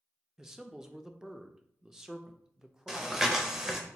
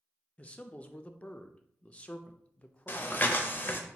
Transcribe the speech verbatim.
His symbols were the bird, the serpent, the cross.